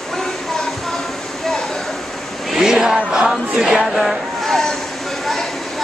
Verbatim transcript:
We have come together. We have come together.